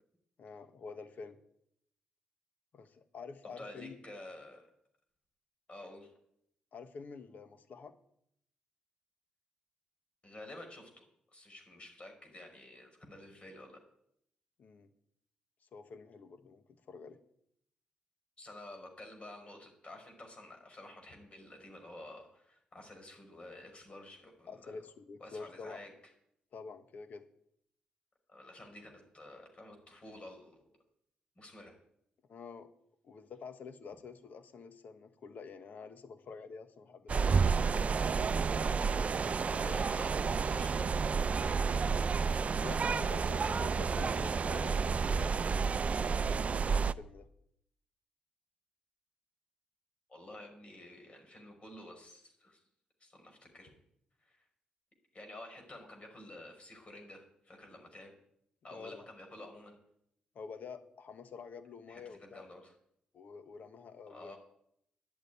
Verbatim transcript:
اه هو ده الفيلم. بس عارف طب عارف ده ليك فيلم اه اقول. عارف فيلم المصلحة. غالبا شفته بس مش مش متأكد يعني اذا كان ده اللي في بالي ولا لأ. امم بس هو فيلم حلو برضه، ممكن تتفرج عليه. بس انا بتكلم بقى عن نقطة، عارف انت مثلا افلام احمد حلمي القديمة اللي هو عسل اسود واكس لارج عسل وال- اسود واكس واسف على لارج طبعا. الازعاج. طبعا كده كده. الافلام دي كانت آه، افلام الطفولة المثمرة. اه وبالذات عسل اسود، عسل اسود اصلا لسه الناس كلها يعني، انا لسه بتفرج عليه اصلا لحد دلوقتي. الفيلم ده. والله يا ابني يعني الفيلم كله بس. استنى افتكر. يعني اول حتة لما كان بياكل فسيخ ورنجة، فاكر لما تعب او لما اه كان بياكله عموما. هو بعدها حماسة راح جاب له مية الحتة دي كانت وبتاع جامدة برضه. و- ورماها و- اه